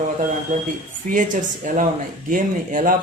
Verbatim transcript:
తర్వాత దాంట్లో ఫీచర్స్ ఎలా ఉన్నాయి, గేమ్ని ఎలా